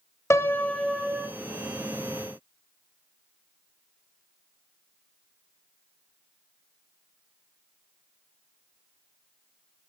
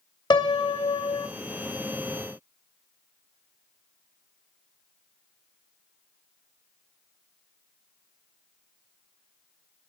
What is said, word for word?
(no speech)